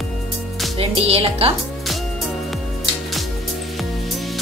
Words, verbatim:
ரெண்டு ஏலக்காய்,